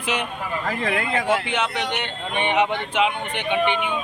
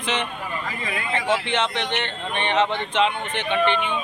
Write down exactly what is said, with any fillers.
છે કોફી આપે છે અને આ બાજુ ચાનું છે કન્ટિન્યુ